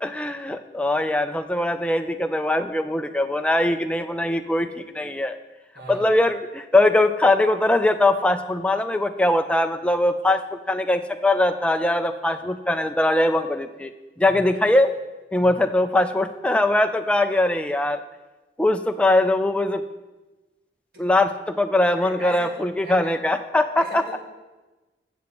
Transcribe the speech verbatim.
और यार सबसे बड़ा तो यही दिक्कत है वाइफ के मूड का, बनाएगी कि नहीं बनाएगी कोई ठीक नहीं है। हाँ। मतलब यार कभी कभी खाने को तरस जाता है फास्ट फूड। मालूम है एक बार क्या हुआ था, मतलब फास्ट फूड खाने का इच्छा कर रहा था, जा रहा था फास्ट फूड खाने, तो दरवाजा ही बंद कर दी थी। जाके दिखाइए हिम्मत है तो फास्ट फूड मैं तो कहा कि अरे यार कुछ तो खाए तो वो मुझे लास्ट टपक रहा है, मन कर रहा है फुल्की खाने का।